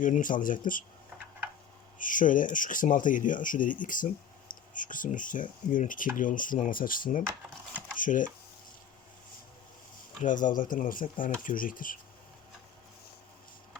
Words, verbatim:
görünüm sağlayacaktır. Şöyle şu kısım alta geliyor. Şu delikli kısım. Şu kısım üstte görüntü kirliliği oluşturmaması açısından. Şöyle biraz daha uzaktan alırsak daha net görecektir.